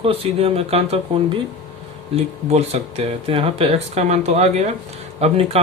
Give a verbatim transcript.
को सीधे हम एकांतर कोण भी लिख बोल सकते हैं। तो यहाँ पे x का मान तो आ गया, अब निकाल